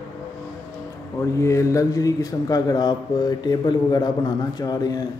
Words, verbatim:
और ये लग्जरी किस्म का अगर आप टेबल वगैरह बनाना चाह रहे हैं